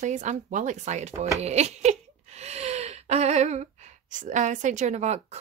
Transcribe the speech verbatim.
please. I'm well excited for you. um, uh, Saint Joan of Arc